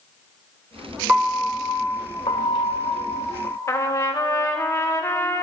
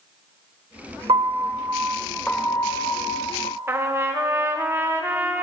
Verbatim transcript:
(no speech)